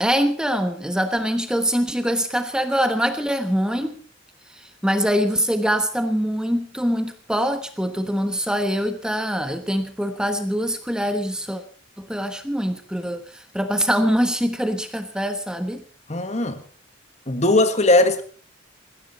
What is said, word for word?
É, então, exatamente o que eu senti com esse café agora. Não é que ele é ruim, mas aí você gasta muito, muito pó. Tipo, eu tô tomando só eu e tá. Eu tenho que pôr quase duas colheres de sopa. Eu acho muito pra, pra passar uma xícara de café, sabe? Hum, duas colheres.